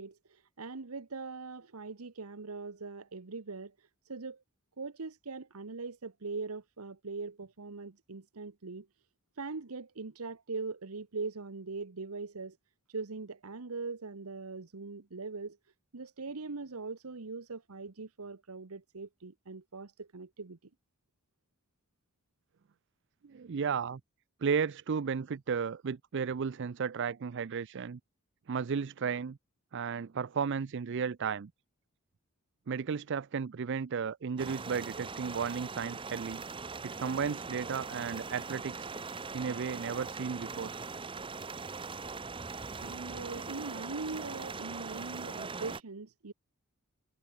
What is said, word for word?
And with the five G cameras uh, everywhere, so the coaches can analyze the player of uh, player performance instantly. Fans get interactive replays on their devices, choosing the angles and the zoom levels. The stadium is also use a five G for crowded safety and faster connectivity. Yeah, players too benefit uh, with wearable sensor tracking hydration, muscle strain, and performance in real time. Medical staff can prevent uh, injuries by detecting warning signs early. It combines data and athletics in a way never seen before. So in many uh, in many operations,